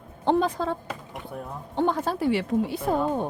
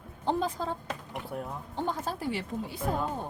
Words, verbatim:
엄마 서랍 없어요. 엄마 화장대 위에 보면 없어요. 있어.